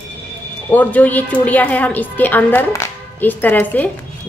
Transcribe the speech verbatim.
और जो ये चूड़ियां है हम इसके अंदर इस तरह से